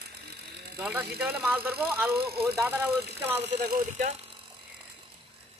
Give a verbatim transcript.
জলটা শীতে হলে মাছ ধরবো। আর ওই দাদারা ওই দিকটা মাছ ধরতে থাকো, ওই দিকটা